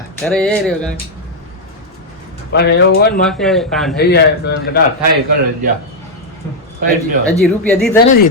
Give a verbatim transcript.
ઘરે એ રહ્યો કાંઈ પાછા એવું હોય ને માથે કાં થઈ જાય તો એમ કદાચ થાય કરે જા હજી રૂપિયા દીધા નથી